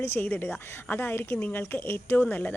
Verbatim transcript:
ചെയ്തിടുക. അതായിരിക്കും നിങ്ങൾക്ക് ഏറ്റവും നല്ലത്.